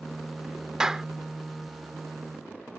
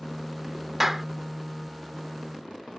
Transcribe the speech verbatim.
(no speech)